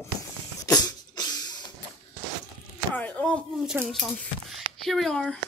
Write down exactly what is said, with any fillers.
Alright, well, let me turn this on. Here we are.